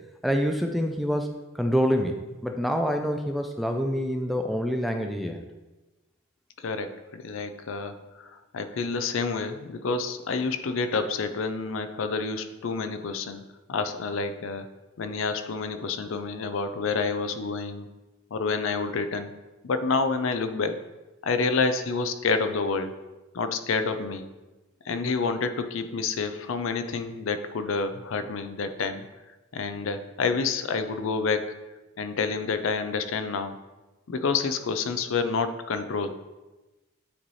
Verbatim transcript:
And I used to think he was controlling me, but now I know he was loving me in the only language he had. Correct. Like uh, I feel the same way because I used to get upset when my father used too many questions. Ask uh, like uh, when he asked too many questions to me about where I was going or when I would return. But now when I look back, I realize he was scared of the world, not scared of me, and he wanted to keep me safe from anything that could uh, hurt me that time. And uh, I wish I could go back and tell him that I understand now because his questions were not control.